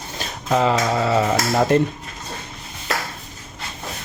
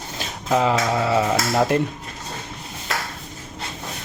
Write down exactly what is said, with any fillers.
uh, ano natin,